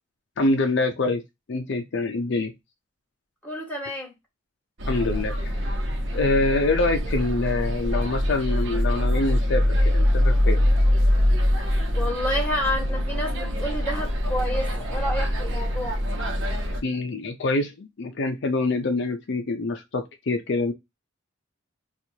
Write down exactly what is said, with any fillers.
الحمد لله كويس. انت إنت- الدنيا. كله تمام. الحمد لله. آه، ايه رأيك في ال- لو مثلا لو ناويين نسافر كده نسافر فين؟ والله احنا في ناس بتقول لي دهب كويس، ايه رأيك في الموضوع؟ مم، كويس. مكان حلو ونقدر نعمل فيه كده نشاطات كتير كده.